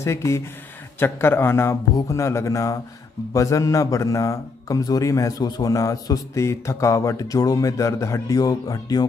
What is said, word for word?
जैसे कि चक्कर आना, भूख न लगना, वजन न बढ़ना, कमज़ोरी महसूस होना, सुस्ती, थकावट, जोड़ों में दर्द, हड्डियों हड्डियों